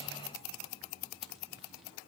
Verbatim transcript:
(no speech)